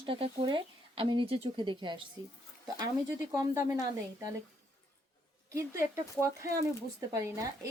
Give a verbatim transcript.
টাকা করে আমি নিজে চোখে দেখে আসছি। তো আমি যদি কম দামে না দেই তাহলে, কিন্তু একটা কথাই আমি বুঝতে পারি না,